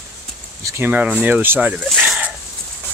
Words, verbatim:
Just came out on the other side of it.